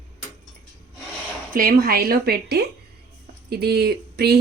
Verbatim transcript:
flame హైలో పెట్టి ఇది ప్రీ